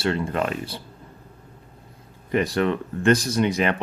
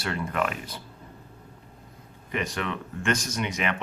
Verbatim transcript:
inserting the values. Okay, so this is an example